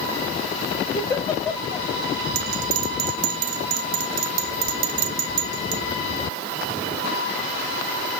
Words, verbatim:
(no speech)